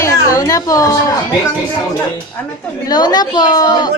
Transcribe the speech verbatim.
Blow na po. Blow na po.